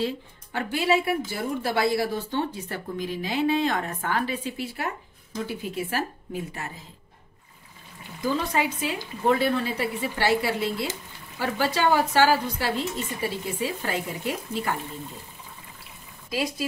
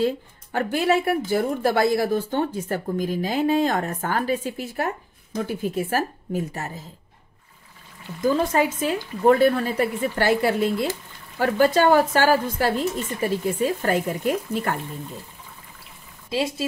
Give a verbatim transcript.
और bell icon जरूर दबाइएगा दोस्तों, जिससे आपको मेरे नए नए और आसान रेसिपीज का नोटिफिकेशन मिलता रहे। दोनों साइड से गोल्डन होने तक इसे फ्राई कर लेंगे और बचा हुआ सारा दूसरा भी इसी तरीके से फ्राई करके निकाल लेंगे। टेस्टी